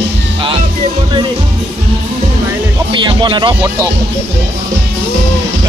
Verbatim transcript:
ก็เปียกหมดเลยดิก็เปียกหมดแล้วเนาะฝนตก